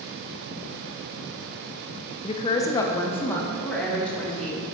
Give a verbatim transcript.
It occurs about once a month or every twenty days.